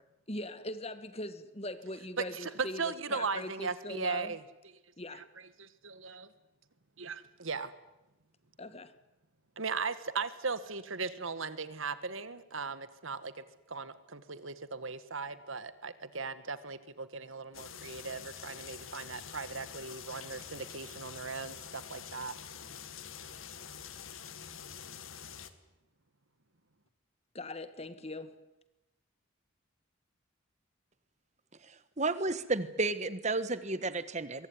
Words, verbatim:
Yeah, is that because like what you guys but, are but still utilizing S B A? Yeah, rates are still low. Yeah. Yeah. Okay. I mean, I, I still see traditional lending happening. Um, it's not like it's gone completely to the wayside, but I, again, definitely people getting a little more creative or trying to maybe find that private equity, run their syndication on their own, stuff like that. Got it. Thank you. What was the big, those of you that attended,